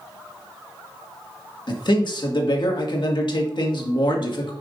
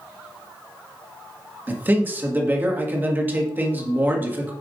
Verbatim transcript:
I think, said the beggar, I can undertake things more difficult.